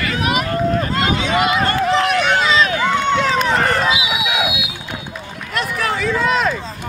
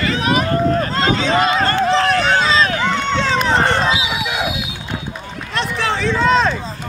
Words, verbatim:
Let's go, Eli!